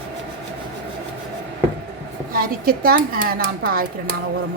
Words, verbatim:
அரிக்கத்தான் நான் பாய்க்கிறேன். நான் ஒரு